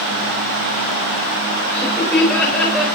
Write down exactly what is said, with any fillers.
(no speech)